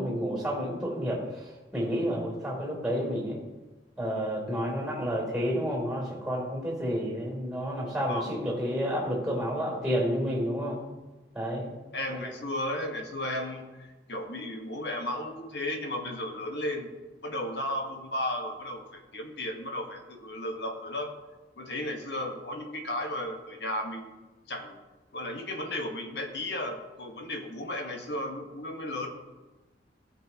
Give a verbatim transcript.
Mình ngủ xong những tội nghiệp, mình nghĩ là sao cái lúc đấy mình ấy, uh, nói nó nặng lời thế đúng không, nó sẽ con không biết gì, nó làm sao mà chịu được cái áp lực cơm áo gạo tiền như mình đúng không. Đấy. Em ngày xưa ấy, ngày xưa em kiểu bị bố mẹ mắng cũng thế, nhưng mà bây giờ lớn lên bắt đầu ra bôn ba rồi, bắt đầu phải kiếm tiền, bắt đầu phải tự lợp lọc rồi đó. Mới thấy ngày xưa có những cái cái mà ở nhà mình chẳng gọi là những cái vấn đề của mình bé tí à, còn vấn đề của bố mẹ ngày xưa nó mới lớn.